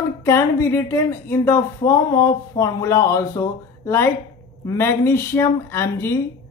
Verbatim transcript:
can be written in the form of formula also, like magnesium Mg